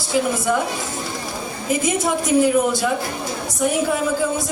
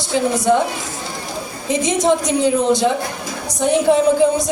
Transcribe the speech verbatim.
Başkanımıza hediye takdimleri olacak. Sayın Kaymakamımız